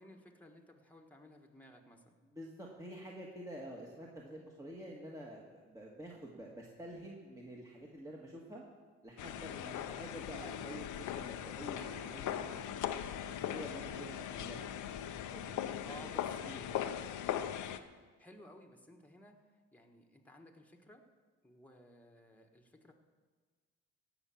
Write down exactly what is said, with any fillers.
فين الفكرة اللي أنت بتحاول تعملها في دماغك مثلًا؟ بالضبط، هي حاجة كده آه، اسمها التغذية البصرية، إن أنا ب باخد ب باستلهم من الحاجات اللي أنا باشوفها لحد أمّا أتقابل بقى أقيّم كده النتايج النهائية هي دي كده آه بُص حلو أوي، بس أنت هنا يعني أنت عندك الفكرة والفكرة